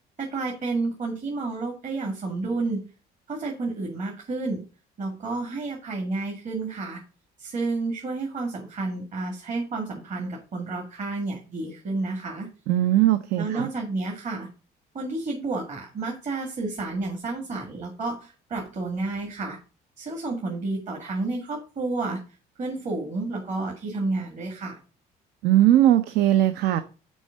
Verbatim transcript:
แต่กลายเป็นคนที่มองโลกได้อย่างสมดุลเข้าใจคนอื่นมากขึ้นแล้วก็ให้อภัยง่ายขึ้นค่ะซึ่งช่วยให้ความสำคัญอ่าให้ความสัมพันธ์กับคนรอบข้างเนี่ยดีขึ้นนะคะ อืมโอเคแล้วนอกจากค่ะเนี้ยค่ะคนที่คิดบวกอะมักจะสื่อสารอย่างสร้างสรรค์แล้วก็ปรับตัวง่ายค่ะซึ่งส่งผลดีต่อทั้งในครอบครัวเพื่อนฝูงแล้วก็ที่ทำงานด้วยค่ะ อืมโอเคเลยค่ะ